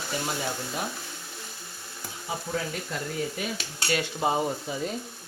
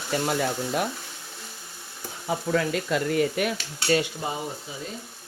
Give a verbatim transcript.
చెమ్మ లేకుండా. అప్పుడు అండి కర్రీ అయితే టేస్ట్ బాగా వస్తుంది.